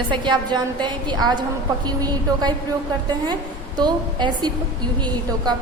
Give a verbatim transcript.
जैसा कि आप जानते हैं कि आज हम पकी हुई ईंटों का ही प्रयोग करते हैं, तो ऐसी पकी हुई ईंटों का